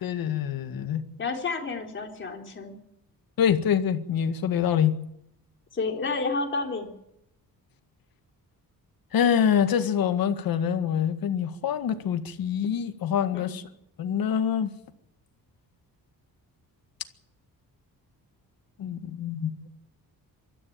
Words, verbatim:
对对对对然后夏天的时候喜欢吃。对对对对对，你说的有道理。行，那然后到你。嗯，这次我们可能我跟你换个主题，换个什么呢？嗯。